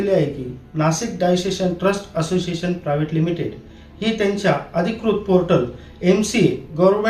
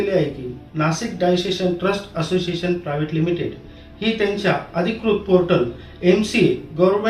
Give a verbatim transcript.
आहे की Nashik डायसेशन trust association private limited ही त्यांच्या अधिकृत पोर्टल एम सी ए गव्हर्नमेंट